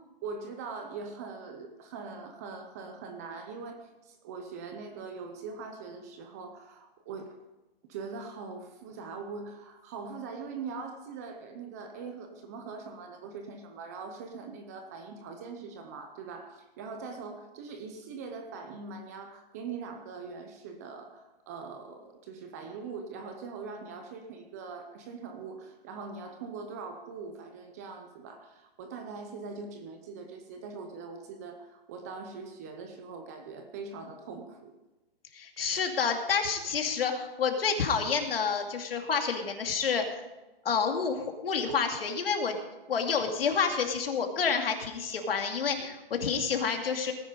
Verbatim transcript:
我知道也很很很很很难，因为我学那个有机化学的时候，我觉得好复杂，我好复杂，因为你要记得那个 A 和什么和什么能够生成什么，然后生成那个反应条件是什么，对吧？然后再从就是一系列的反应嘛，你要给你两个原始的呃就是反应物，然后最后让你要生成一个生成物，然后你要通过多少步，反正这样子吧。我大概现在就只能记得这些，但是我觉得我记得我当时学的时候感觉非常的痛苦。是的，但是其实我最讨厌的就是化学里面的是呃物物理化学，因为我我有机化学其实我个人还挺喜欢的，因为我挺喜欢就是